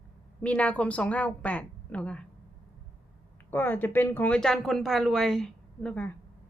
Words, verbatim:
มีนาคมสองห้าหกแปดเนาะค่ะก็จะเป็นของอาจารย์คนพารวยเนาะค่ะ